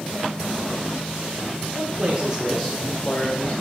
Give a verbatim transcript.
What place is this? Or